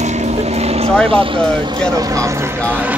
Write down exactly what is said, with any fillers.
Sorry about the ghetto copter, guys.